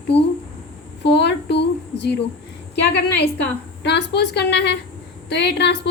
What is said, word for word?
To four to zero. क्या करना है, इसका ट्रांसपोज करना है, तो ये ट्रांसपोज